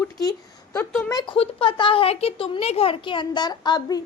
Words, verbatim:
की, तो तुम्हें खुद पता है कि तुमने घर के अंदर अभी